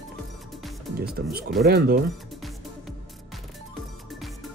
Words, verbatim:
Ya estamos coloreando.